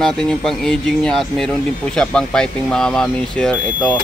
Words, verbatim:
natin yung pang-aging niya at meron din po siya pang piping mga mami sir. Ito